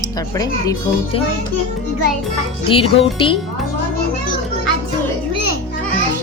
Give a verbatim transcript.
তারপরে দীর্ঘউতে দীর্ঘউটি